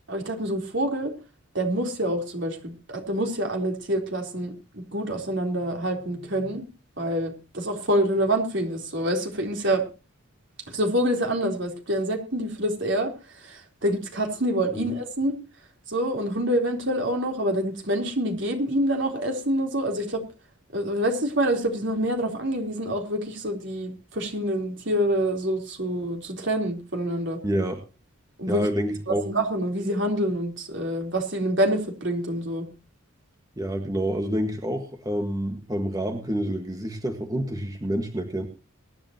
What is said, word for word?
Aber ich dachte mir, so ein Vogel, der muss ja auch zum Beispiel, der muss ja alle Tierklassen gut auseinanderhalten können, weil das auch voll relevant für ihn ist. So, weißt du, für ihn ist ja, so ein Vogel ist ja anders, weil es gibt ja Insekten, die frisst er, da gibt es Katzen, die wollen ihn essen, so, und Hunde eventuell auch noch, aber da gibt es Menschen, die geben ihm dann auch Essen und so. Also ich glaube, also, weißt du, ich meine, ich glaube, die sind noch mehr darauf angewiesen, auch wirklich so die verschiedenen Tiere so zu, zu trennen voneinander. Ja, Und ja, wirklich, denke ich was sie auch. machen und wie sie handeln und äh, was ihnen einen Benefit bringt und so. Ja, genau. Also denke ich auch, ähm, beim Raben können wir sogar Gesichter von unterschiedlichen Menschen erkennen.